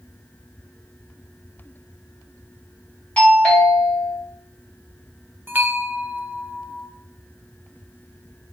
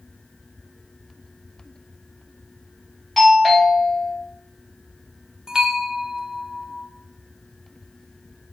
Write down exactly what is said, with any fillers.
(no speech)